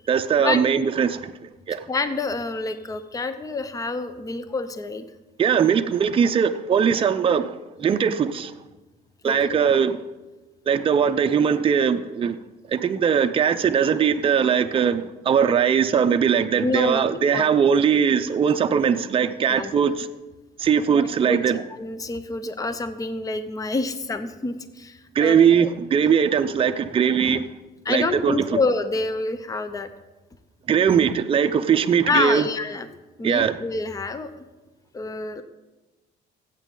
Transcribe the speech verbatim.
That's the And main difference between. Yeah. and uh, like uh, cat will have milk also, right? Yeah, milk milk is uh, only some uh, limited foods like Okay. uh, like the what the human th- I think the cats doesn't eat uh, like uh, our rice or maybe like that. They No, are they no. have only his own supplements like cat Yeah. foods, Cat seafoods like foods that, and seafoods or something like mice, something. Uh, gravy gravy items like gravy I like that don't only think food. so. They will have that. Grave meat like fish meat Ah, grave. yeah, yeah. Meat Yeah, will have. Uh,